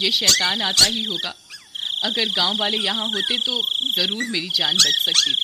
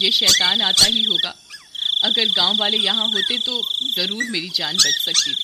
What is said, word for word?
ये शैतान आता ही होगा। अगर गांव वाले यहाँ होते तो ज़रूर मेरी जान बच सकती थी।